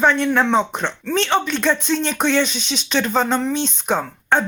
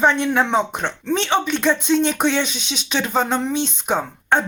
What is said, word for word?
Pływanie na mokro mi obligacyjnie kojarzy się z czerwoną miską. A